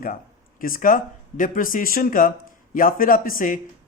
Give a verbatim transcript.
का, किसका, डिप्रिसिएशन का, या फिर आप इसे